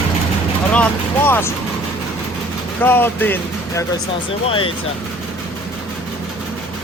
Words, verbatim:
Ран-Пас К один якось називається.